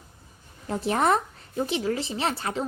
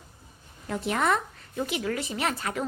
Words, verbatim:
여기요. 여기 누르시면 자동